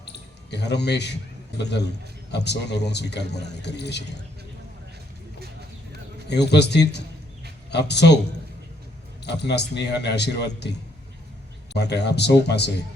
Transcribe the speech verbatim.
કે હરમેશ બદલ આપ સૌનો ઋણ સ્વીકાર પણ અમે કરીએ છીએ. એ ઉપસ્થિત આપ સૌ આપના સ્નેહ અને આશીર્વાદથી માટે આપ સૌ પાસે